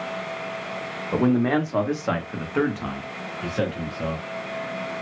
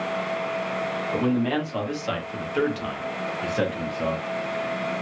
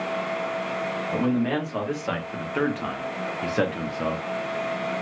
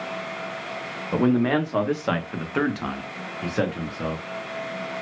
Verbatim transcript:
But when the man saw this sight for the third time, he said to himself,